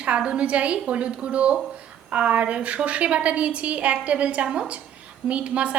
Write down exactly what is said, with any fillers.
স্বাদ অনুযায়ী হলুদ গুঁড়ো আর সর্ষে বাটা নিয়েছি এক টেবিল চামচ, মিট মশলা